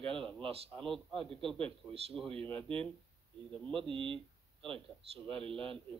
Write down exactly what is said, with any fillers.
magaalada Laascaanood aaga galbeedka way isugu hor yimaadeen ciidamadii qaranka Somaliland ee